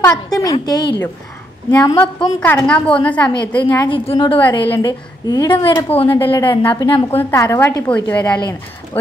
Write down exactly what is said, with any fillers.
പത്ത് മിനിറ്റേ ഇല്ലു. ഞമ്മപ്പം കറങ്ങാൻ പോകുന്ന സമയത്ത് ഞാൻ ജിത്തുവിനോട് പറയലുണ്ട്, ഈടം വരെ പോകുന്നുണ്ടല്ലോടാ, എന്നാൽ പിന്നെ നമുക്കൊന്ന് തറവാട്ടി പോയിട്ട് വരാലേന്ന്.